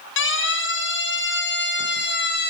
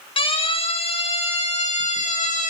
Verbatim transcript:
(no speech)